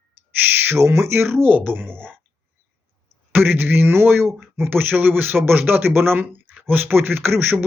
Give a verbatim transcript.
Що ми і робимо. Перед війною ми почали висвобождати, бо нам Господь відкрив, що